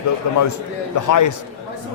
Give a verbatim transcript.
the, the most, the highest